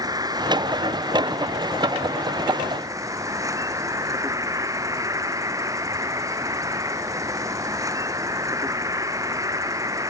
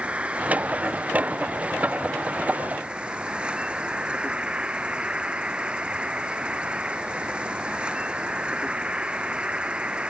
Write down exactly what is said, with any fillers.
(no speech)